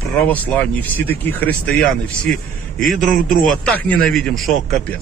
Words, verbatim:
православні, всі такі християни, всі і друг друга так ненавидим, що капець.